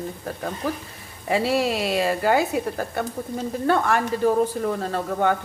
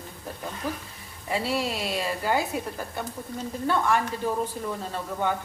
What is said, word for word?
የተጠቀምኩት እኔ ጋይስ የተጠቀምኩት ምንድነው አንድ ዶሮ ስለሆነ ነው ግብአቱ